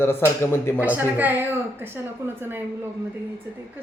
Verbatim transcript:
जरा सारखं म्हणते मला कशाला काय कशाला कुणाचं नाही ब्लॉग मध्ये घ्यायचं ते